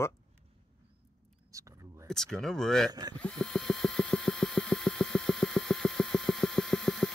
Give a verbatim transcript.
What? It's gonna rip. It's gonna rip.